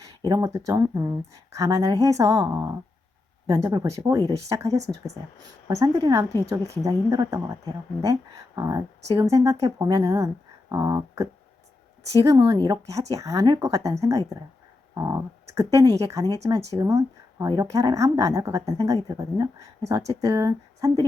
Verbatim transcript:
이런 것도 좀 음, 감안을 해서 어, 면접을 보시고 일을 시작하셨으면 좋겠어요. 어, 산들이는 아무튼 이쪽이 굉장히 힘들었던 것 같아요. 근데 어, 지금 생각해 보면은 어, 그, 지금은 이렇게 하지 않을 것 같다는 생각이 들어요. 어, 그때는 이게 가능했지만 지금은 어, 이렇게 하라면 아무도 안 할 것 같다는 생각이 들거든요. 그래서 어쨌든 산들이